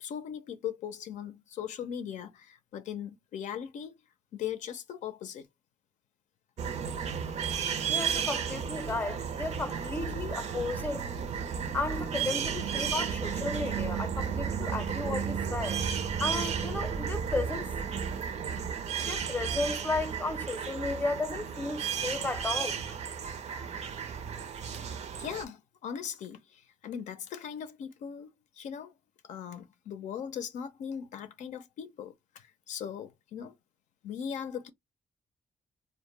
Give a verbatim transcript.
so many people posting on social media, but in reality, they're just the opposite. Yes, you're completely right. They're completely opposite. And the presence thing on social media, I completely agree what you said. And you know, their presence, their presence like on social media doesn't feel safe at all. Yeah, honestly, I mean, that's the kind of people, you know, um, the world does not need that kind of people. So, you know, we are looking